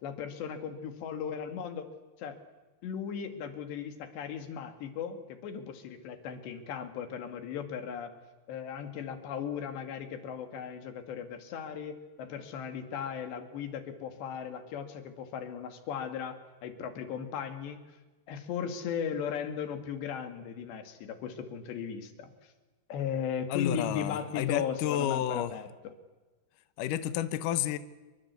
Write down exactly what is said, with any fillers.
la persona con più follower al mondo. Cioè, lui dal punto di vista carismatico, che poi dopo si riflette anche in campo, e per l'amor di Dio, per eh, anche la paura magari che provoca nei giocatori avversari, la personalità e la guida che può fare, la chioccia che può fare in una squadra ai propri compagni, e forse lo rendono più grande di Messi da questo punto di vista. Eh, quindi il Allora, hai dibattito secondo me è ancora detto, aperto. hai detto tante cose